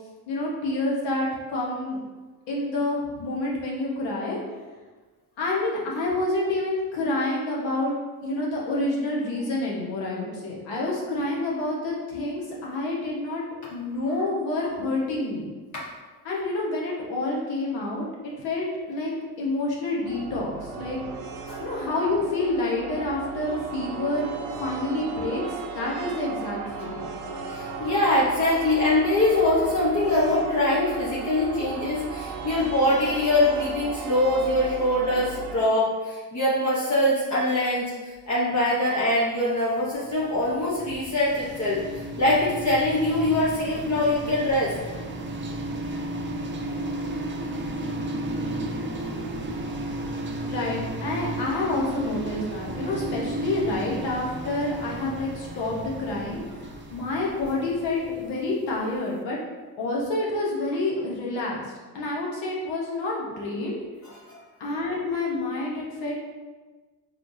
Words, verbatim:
you know, tears that come in the moment when you cry. I mean, I wasn't even crying about, you know, the original reason anymore, I would say. I was crying about the things I did not know were hurting me. And, you know, when it all came out, it felt like emotional detox. Like, you know, how you feel lighter after a fever finally breaks? That is the exact feeling. Yeah, exactly. And there is also something about crying physically changes your body, your breathing slows, your shoulders drop, your muscles unlench, and by the end, your nervous system almost resets itself. Like it's telling you you are safe now, you can rest. Right. And I have also noticed that, you know, especially right after I have like stopped crying, my body felt very tired, but also it was very relaxed. And I would say it was not drained, and my mind it felt